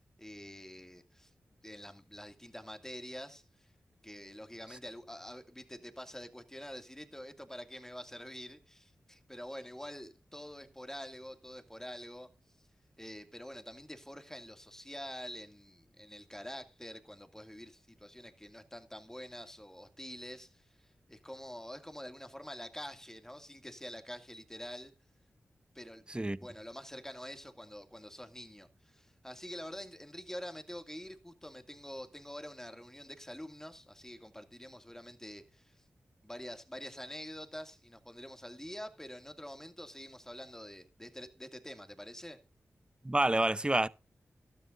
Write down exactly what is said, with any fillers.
eh, en las, las distintas materias, que lógicamente a, a, viste, te pasa de cuestionar, decir esto, esto para qué me va a servir, pero bueno, igual todo es por algo, todo es por algo, eh, pero bueno, también te forja en lo social, en, en el carácter, cuando puedes vivir situaciones que no están tan buenas o hostiles. Es como, es como de alguna forma la calle, ¿no? Sin que sea la calle literal, pero sí. Bueno, lo más cercano a eso cuando, cuando sos niño. Así que la verdad, Enrique, ahora me tengo que ir, justo me tengo, tengo ahora una reunión de exalumnos, así que compartiremos seguramente varias, varias anécdotas y nos pondremos al día, pero en otro momento seguimos hablando de, de, este, de este tema, ¿te parece? Vale, vale, sí va.